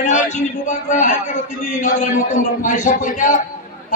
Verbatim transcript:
Sini bubar, hai kalau ini nggak ada motor dan paisa pecah.